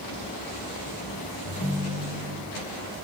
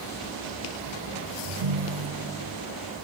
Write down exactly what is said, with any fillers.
(no speech)